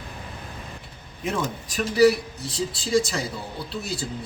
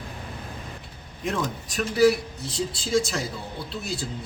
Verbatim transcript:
여러분 천백이십칠 회차에도 오뚜기 정